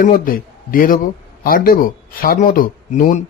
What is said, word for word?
এর মধ্যে দিয়ে দেবো আর দেবো স্বাদ মতো নুন।